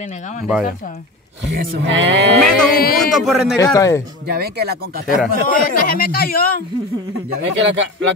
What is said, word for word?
Renegamos, vaya. Eso. Eh, Meto un punto por renegar. Esta es. Ya ven que la CONCACAF. No, esta se me cayó. Ya ven que la, la